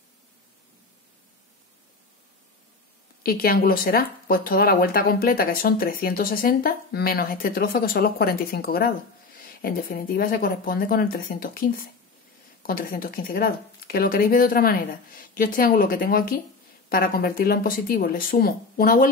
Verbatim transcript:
¿Y qué ángulo será? Pues toda la vuelta completa, que son trescientos sesenta, menos este trozo, que son los cuarenta y cinco grados. En definitiva, se corresponde con el trescientos quince, con trescientos quince grados. ¿Que lo queréis ver de otra manera? Yo este ángulo que tengo aquí, para convertirlo en positivo, le sumo una vuelta